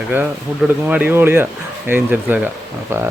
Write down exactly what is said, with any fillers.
ഒക്കെ ഫുഡ് എടുക്കുമ്പോൾ അടിപൊളിയാണ് ഏഞ്ചൽസൊക്കെ. അപ്പോൾ